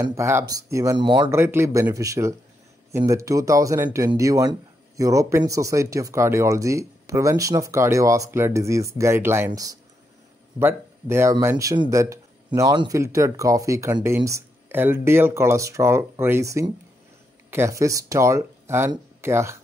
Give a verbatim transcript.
and perhaps even moderately beneficial in the two thousand twenty-one European Society of Cardiology Prevention of Cardiovascular Disease Guidelines. But they have mentioned that non-filtered coffee contains L D L cholesterol raising, cafestol and